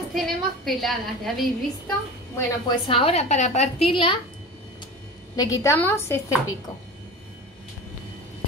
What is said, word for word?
Tenemos peladas, ¿ya habéis visto? Bueno, pues ahora para partirla le quitamos este pico.